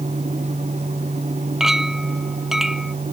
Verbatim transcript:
(no speech)